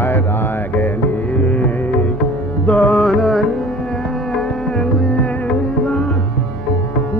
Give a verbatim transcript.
Dona